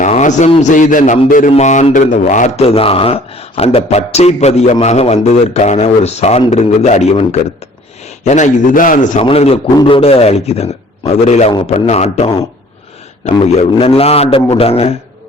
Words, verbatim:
நாசம் செய்த நம்பெருமான்ற இந்த வார்த்தை தான் அந்த பச்சை பதியமாக வந்ததற்கான ஒரு சான்றுங்கிறது அடியவன் கருத்து. ஏன்னா இதுதான் அந்த சமணர்களை குண்டோட அழிக்குதாங்க. மதுரையில் அவங்க பண்ண ஆட்டம், நமக்கு என்னெல்லாம் ஆட்டம் போட்டாங்க.